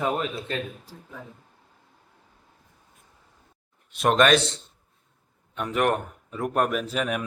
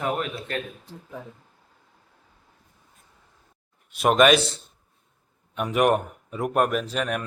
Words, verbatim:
ઈચ્છા હોય તો કહેજો. સો ગાઈઝ, આમ જો રૂપાબેન છે ને એમ